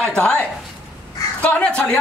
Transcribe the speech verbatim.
कहने छलियै